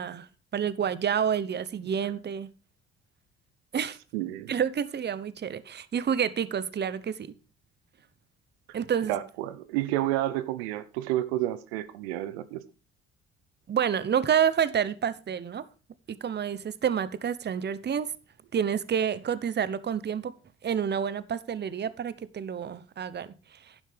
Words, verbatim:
para el guayabo el día siguiente. Sí, Creo que sería muy chévere. Y jugueticos, claro que sí. de Entonces, acuerdo. ¿Y qué voy a dar de comida? ¿Tú qué me consideras que de comida en la fiesta? bueno, nunca debe faltar el pastel, ¿no? Y como dices, temática de Stranger Things, tienes que cotizarlo con tiempo en una buena pastelería para que te lo hagan.